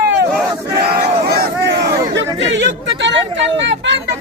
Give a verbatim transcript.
युक्तियुक्तकरण करना बंद